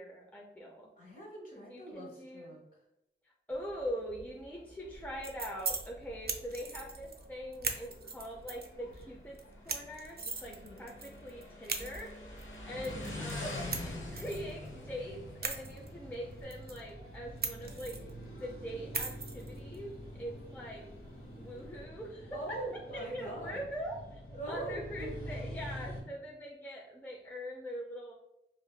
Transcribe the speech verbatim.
I feel. I haven't tried You the can Love's do Truck. Oh, you need to try it out. Okay, so they have this thing, it's called like the Cupid's Corner. It's like practically Tinder. And um, create dates and then you can make them like as one of like the date activities. It's like woohoo. Oh my god. Woohoo on Oh. their first date. Yeah. So then they get they earn their little